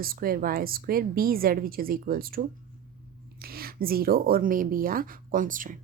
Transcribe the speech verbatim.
square y square bz which is equals to zero or may be a constant.